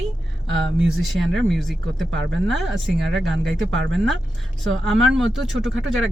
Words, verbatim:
মিউজিশিয়ানরা music করতে পারবেন না, সিঙ্গাররা গান গাইতে পারবেন না। সো আমার মতো ছোটোখাটো যারা